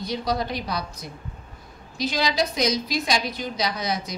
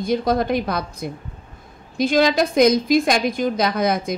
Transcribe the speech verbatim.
নিজের কথাটাই ভাবছে। ভীষণ একটা সেলফিশ অ্যাটিটিউড দেখা যাচ্ছে,